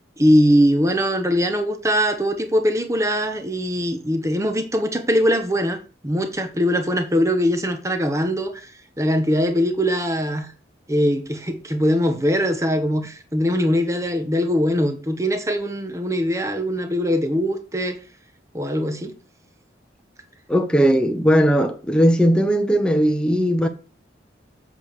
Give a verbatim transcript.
Y bueno, en realidad nos gusta todo tipo de películas y, y te- hemos visto muchas películas buenas, muchas películas buenas, pero creo que ya se nos están acabando la cantidad de películas eh, que, que podemos ver, o sea, como no tenemos ninguna idea de, de algo bueno. ¿Tú tienes algún, alguna idea, alguna película que te guste o algo así? Ok, bueno, recientemente me vi